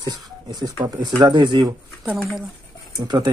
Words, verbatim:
Esses, esses, esses adesivos. Pra não relar. Em proteger.